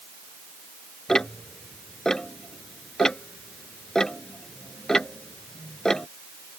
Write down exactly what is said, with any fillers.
(no speech)